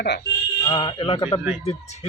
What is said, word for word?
এলাকাটা বিদ্যুৎ